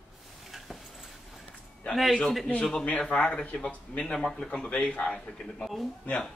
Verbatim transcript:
Ja, nee, je zult, ik vind het niet. Je zult wat meer ervaren dat je wat minder makkelijk kan bewegen eigenlijk in het mat. Ja.